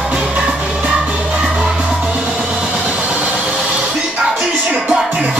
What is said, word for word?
The I T in the park in the